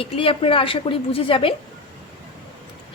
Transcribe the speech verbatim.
দেখলেই আপনারা আশা করি বুঝে যাবেন।